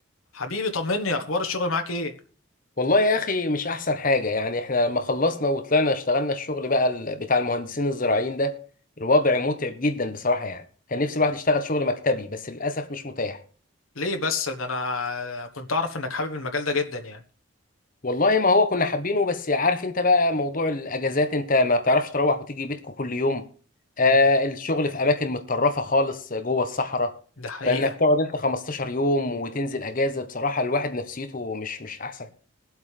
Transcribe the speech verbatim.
حبيبي طمني، اخبار الشغل معاك ايه؟ والله يا اخي مش احسن حاجه. يعني احنا لما خلصنا وطلعنا اشتغلنا الشغل بقى ال- بتاع المهندسين الزراعيين ده، الوضع متعب جدا بصراحه. يعني كان نفسي الواحد يشتغل شغل مكتبي بس للاسف مش متاح. ليه بس؟ ان انا كنت اعرف انك حابب المجال ده جدا يعني. والله ما هو كنا حابينه، بس عارف انت بقى موضوع الاجازات، انت ما بتعرفش تروح وتيجي بيتكم كل يوم. مم. آه الشغل في اماكن متطرفه خالص جوه الصحراء. ده فانك حقيقة. تقعد انت خمستاشر يوم وتنزل اجازه، بصراحه الواحد نفسيته مش مش احسن.